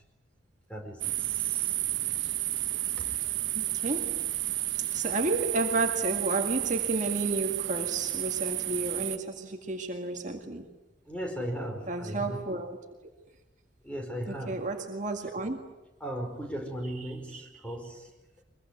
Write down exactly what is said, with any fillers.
That is it. Okay. So have you ever ta- have you taken any new course recently or any certification recently Yes, I have. that's I have. helpful? Yes, I Okay, have. what's what's it on? Uh, project management course.